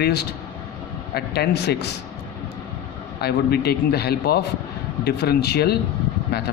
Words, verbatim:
raised at ten six, I would be taking the help of differential mathematics.